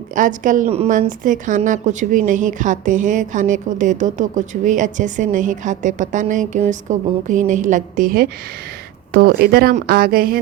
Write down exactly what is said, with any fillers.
आजकल मन से खाना कुछ भी नहीं खाते हैं, खाने को दे दो तो कुछ भी अच्छे से नहीं खाते, पता नहीं क्यों इसको भूख ही नहीं लगती है। तो इधर हम आ गए हैं